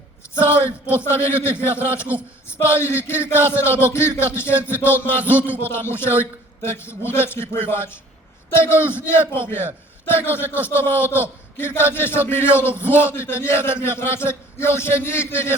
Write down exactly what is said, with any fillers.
w całym postawieniu tych wiatraczków spalili kilkaset albo kilka tysięcy ton mazutu, bo tam musiały te łódeczki pływać. Tego już nie powie. Tego, że kosztowało to kilkadziesiąt milionów złotych ten jeden wiatraczek i on się nigdy nie